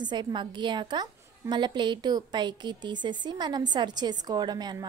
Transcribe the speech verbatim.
సేపు మగ్గాక మళ్ళీ ప్లేట్ పైకి తీసేసి మనం సర్వ్ చేసుకోవడమే అన్నమాట.